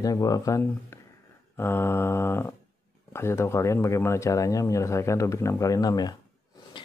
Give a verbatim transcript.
Ini gue akan uh, kasih tahu kalian bagaimana caranya menyelesaikan rubik enam kali enam ya.